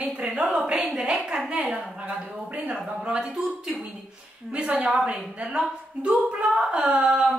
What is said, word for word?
mentre non lo prendere è cannella, no raga, dovevo prenderlo, abbiamo provati tutti, quindi mm. bisognava prenderlo. Duplo uh,